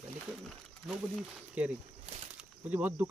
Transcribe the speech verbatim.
लेकिन nobody caring. मुझे बहुत दुख